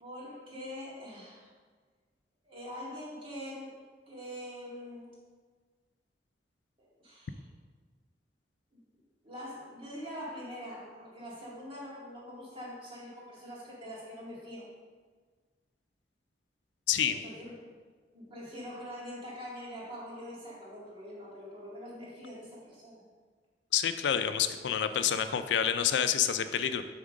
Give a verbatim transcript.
porque eh, alguien que, que las, yo diría la primera, porque la segunda no me gusta salir con personas que, de las que no me fío. Sì. Entonces, prefiero con alguien tacaño y le apago yo y se acabó el problema, pero por lo menos me fío de esa persona. Sí, claro, digamos que con una persona confiable no sabes si estás en peligro.